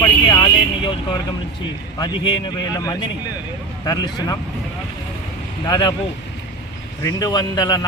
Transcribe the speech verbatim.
ఇప్పటికే ఆలేరు నియోజకవర్గం నుంచి పదిహేను వేల మందిని తరలిస్తున్నాం. దాదాపు రెండు వందల